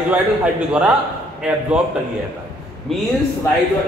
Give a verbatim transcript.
Right height के द्वारा absorb कर लिया जाता है। Means right